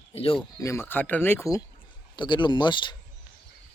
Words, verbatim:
જો મેં એમાં ખાતર નાખ્યું તો કેટલું મસ્ત